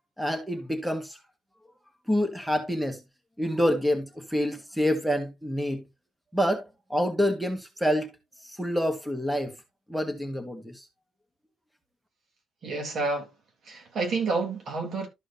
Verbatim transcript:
and it becomes poor happiness. Indoor games feel safe and neat, but outdoor games felt full of life. What do you think about this? Yes, uh, I think out, outdoor